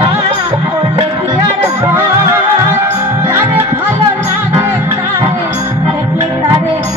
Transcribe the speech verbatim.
(no speech)